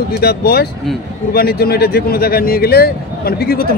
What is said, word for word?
দুই দাঁত বয়স, কুরবানির জন্য এটা যে কোনো জায়গায় নিয়ে গেলে মানে বিক্রি করতে